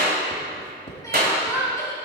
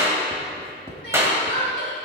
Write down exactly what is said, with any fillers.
(no speech)